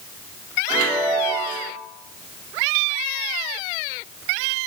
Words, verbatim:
(no speech)